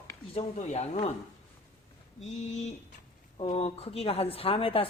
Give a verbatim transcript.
이 정도 양은 이 어, 크기가 한 사 미터,